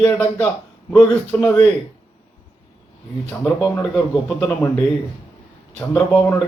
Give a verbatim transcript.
డంక మ్రోగిస్తున్నది. ఇది చంద్రబాబు నాయుడు గారు గొప్పతనం అండి. చంద్రబాబు నాయుడు